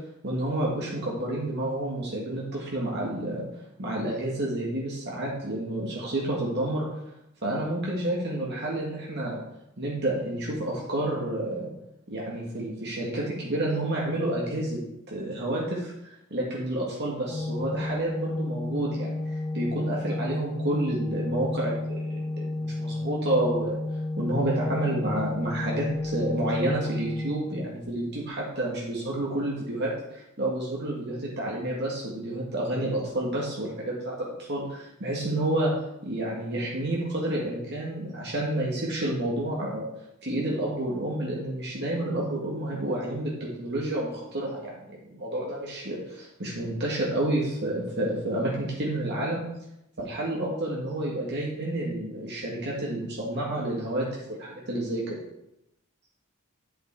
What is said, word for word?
وإن هم ما يبقوش مكبّرين دماغهم وسايبين الطفل مع ال مع الأجهزة زي دي بالساعات، لإنه شخصيته هتتدمّر. فأنا ممكن شايف إنه الحل إن إحنا نبدأ نشوف أفكار آه، يعني في ال في الشركات الكبيرة إن هم يعملوا أجهزة هواتف لكن للأطفال بس، وهو ده حاليًا برضه موجود يعني، بيكون قافل عليهم كل ال المواقع ال اللي مش مضبوطة و وإن هو بيتعامل مع مع حاجات معيّنة في اليوتيوب، يعني في اليوتيوب حتى مش بيظهر له كل الفيديوهات، لأ هو بيظهر له الفيديوهات التعليمية بس، وفيديوهات أغاني الأطفال بس، والحاجات بتاعة الأطفال، بحيث إن هو يعني يحميه بقدر الإمكان عشان ما يسيبش الموضوع في إيد الأب والأم، لإن مش دايمًا الأب والأم هيبقوا واعيين بالتكنولوجيا ومخاطرها، يعني الموضوع ده مش مش منتشر أوي في في في أماكن كتير من العالم. فالحل الأفضل إن هو يبقى جاي من ال الشركات المصنعة للهواتف والحاجات اللي زي كده.